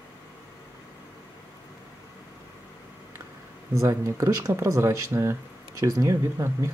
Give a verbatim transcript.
Задняя крышка прозрачная, через нее видно механизм.